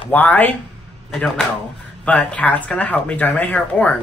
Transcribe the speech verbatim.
Why? I don't know. But Kat's gonna help me dye my hair orange.